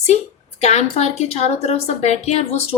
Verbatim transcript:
सी camp fire के चारों तरफ सब बैठे हैं और वो